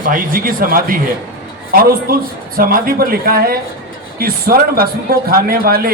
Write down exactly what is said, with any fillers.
साईं जी की समाधि है और उस समाधि पर लिखा है कि स्वर्ण भस्म को खाने वाले